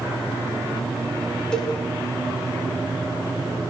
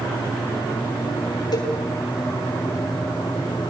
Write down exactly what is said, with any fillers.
(no speech)